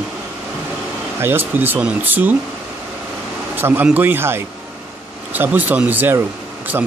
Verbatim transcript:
I just put this one on two. So I'm, I'm going high. So I put it on zero because I'm